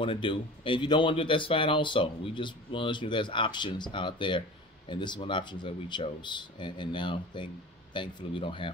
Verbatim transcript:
want to do. And if you don't want to do it, that's fine also. We just want to let you know there's options out there, and this is one of the options that we chose. And, and now, thank, thankfully, we don't have